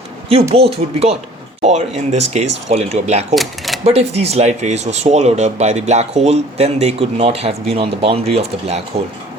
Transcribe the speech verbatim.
you both would be God, or in this case, fall into a black hole. But if these light rays were swallowed up by the black hole, then they could not have been on the boundary of the black hole.